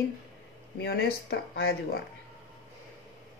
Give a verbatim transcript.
مايونيز عادي بقى.